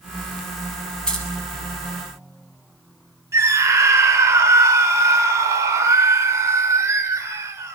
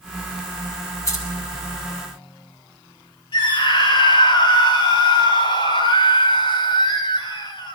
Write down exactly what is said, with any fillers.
(no speech)